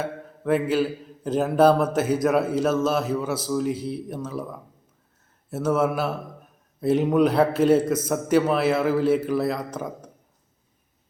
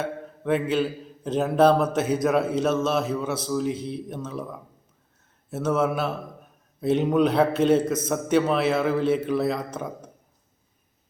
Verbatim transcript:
വെങ്കിൽ രണ്ടാമത്തെ ഹിജ്റ ഇലല്ലാഹി വറസൂലിഹി എന്നുള്ളതാണ്. എന്ന് പറഞ്ഞാൽ ഇൽമുൽ ഹക്കിലേക്ക്, സത്യമായ അറിവിലേക്കുള്ള യാത്ര.